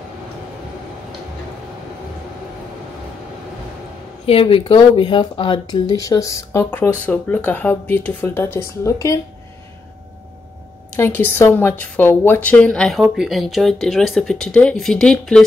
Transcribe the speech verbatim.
Here we go, we have our delicious okra soup. Look at how beautiful that is looking. Thank you so much for watching. I hope you enjoyed the recipe today. If you did, please